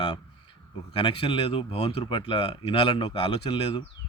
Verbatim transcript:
ఒక కనెక్షన్ లేదు, భగవంతుడి పట్ల వినాలన్న ఒక ఆలోచన లేదు.